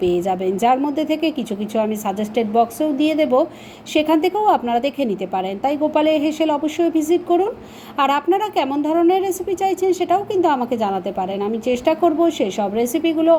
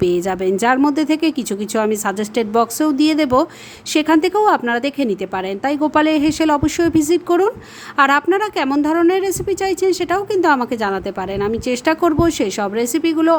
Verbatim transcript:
পেয়ে যাবেন, যার মধ্যে থেকে কিছু কিছু আমি সাজেস্টেড বক্সেও দিয়ে দেব, সেখান থেকেও আপনারা দেখে নিতে পারেন। তাই গোপালে হেসেল অবশ্যই ভিজিট করুন। আর আপনারা কেমন ধরনের রেসিপি চাইছেন সেটাও কিন্তু আমাকে জানাতে পারেন, আমি চেষ্টা করব সেই সব রেসিপিগুলো